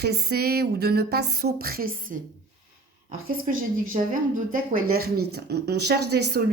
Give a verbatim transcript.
presser ou de ne pas s'oppresser. Alors, qu'est-ce que j'ai dit que j'avais en deux decks? Ouais, l'ermite. On, on cherche des solutions.